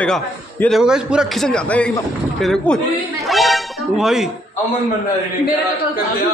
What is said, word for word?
ये देखो गाइस पूरा खिसक जाता है एकदम। ये देखो भाई अमन बन रहा है।